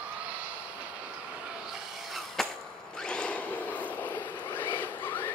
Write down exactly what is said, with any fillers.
(no speech)